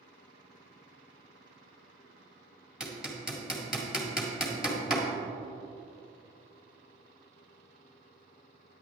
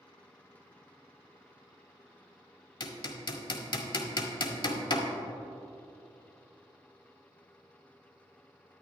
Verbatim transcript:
(no speech)